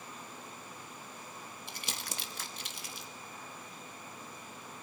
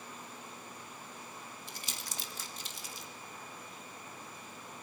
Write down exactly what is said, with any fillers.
(no speech)